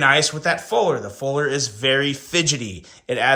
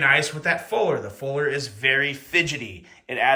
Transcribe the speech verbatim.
Nice with that fuller. The fuller is very fidgety. It adds